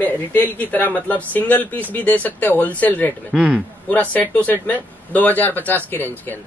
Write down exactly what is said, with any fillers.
Retail की तरह मतलब सिंगल पीस भी दे सकते हैं होलसेल रेट में, पूरा सेट टू सेट में दो हजार पचास की रेंज के अंदर।